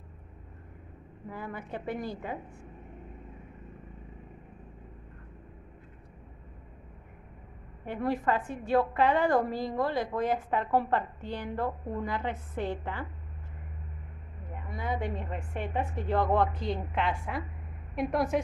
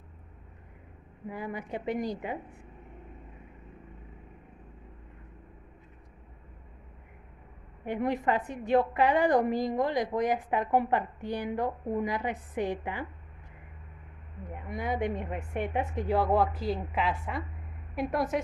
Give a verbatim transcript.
Nada más que apenitas. Es muy fácil. Yo cada domingo les voy a estar compartiendo una receta, una de mis recetas que yo hago aquí en casa. Entonces